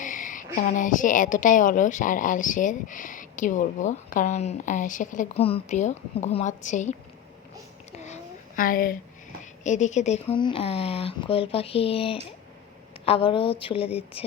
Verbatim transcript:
মানে সে এতটাই অলস আর আলসে কি বলবো, কারণ সে খালি ঘুম প্রিয়, ঘুমাচ্ছেই। আর এদিকে দেখুন কোয়েল পাখি আবারও ছুলে দিচ্ছে।